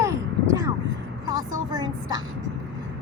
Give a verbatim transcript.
Okay, down, cross over and stop.